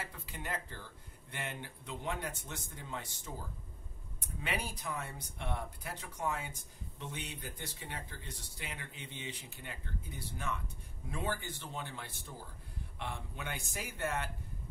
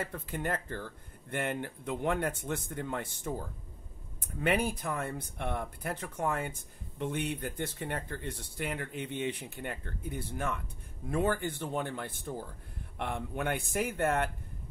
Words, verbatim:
type of connector than the one that's listed in my store. Many times uh, potential clients believe that this connector is a standard aviation connector. It is not, nor is the one in my store. Um, when I say that,